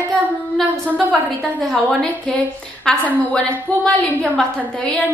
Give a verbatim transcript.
Que una, son dos barritas de jabones que hacen muy buena espuma, limpian bastante bien.